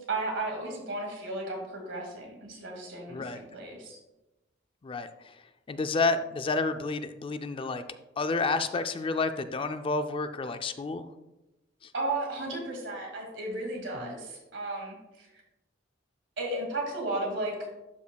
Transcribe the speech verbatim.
I I always wanna feel like I'm progressing instead of staying in the Right. same place. Right. And does that does that ever bleed bleed into, like, other aspects of your life that don't involve work or, like, school? Oh, one hundred percent, I it really Mhm. does, um it impacts a lot of, like